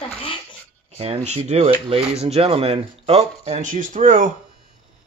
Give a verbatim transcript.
The heck? Can she do it, ladies and gentlemen? Oh, and she's through.